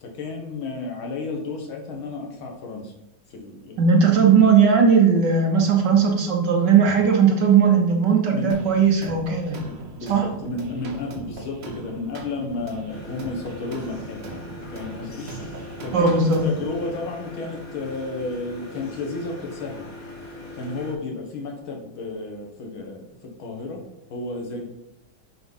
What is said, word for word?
فكان آه، عليا الدور ساعتها ان انا اطلع فرنسا في ال- ان انت تضمن يعني ال- مثلا فرنسا بتصدر لنا حاجه، فانت تضمن ان المنتج ده من كويس او كده يعني. بالظبط، صح؟ من من قبل بالظبط كده، من قبل ما هم يصدروا لنا حاجه. فاهم قصدي؟ اه فكانت بالظبط. التجربه طبعا كانت آه، كانت لذيذه وكانت سهله. كان هو بيبقى في مكتب آه، في في القاهره، هو زي